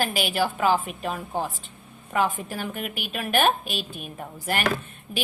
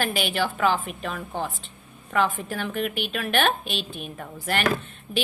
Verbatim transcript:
percentage of profit on cost. Profit നമുക്ക് കിട്ടിയിട്ടുണ്ട് eighteen thousand.